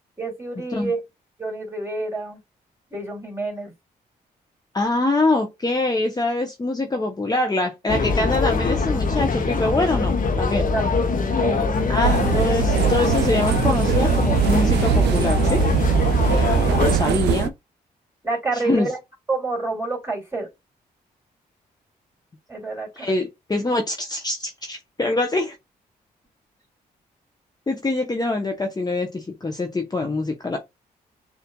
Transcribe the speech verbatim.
Jesse Uribe, Entonces, Johnny Rivera, Jason Jiménez. ah, ok, esa es música popular, la, la que canta también este muchacho, Pipe Bueno, no, también. También, sí. Ah, entonces todo eso se llama conocida como música popular, ¿sí? No lo sabía. La carrilera era como Rómulo Caicedo. Él era acá. Eh, es como chiqui, chiqui, chiqui, algo así. Es que ya que llaman, ya casi no identifico ese tipo de música. la-